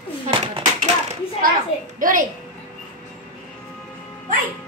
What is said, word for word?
Bisa. Dua, dua. Wait.